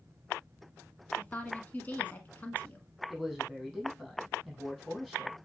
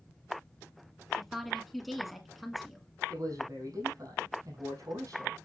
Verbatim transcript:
I thought in a few days I could come to you. It was very dignified and wore tourist shape.